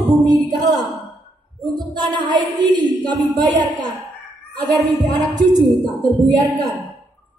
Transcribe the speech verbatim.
bumi dikalam. Untuk tanah air ini kami bayarkan, agar mimpi anak cucu tak terbuyarkan.